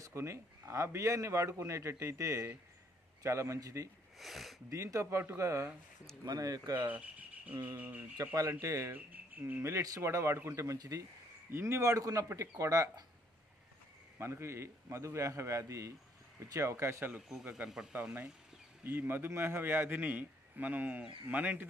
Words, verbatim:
చేసుకుని ఆ బియ్యాన్ని వాడుకునేటట్టయితే చాలా మంచిది. దీంతో పాటుగా మన యొక్క చెప్పాలంటే మిల్లెట్స్ కూడా వాడుకుంటే మంచిది. ఇన్ని వాడుకున్నప్పటికి కూడా మనకి మధుమేహ వ్యాధి వచ్చే అవకాశాలు ఎక్కువగా కనపడతా ఉన్నాయి. ఈ మధుమేహ వ్యాధిని మనం మన ఇంటి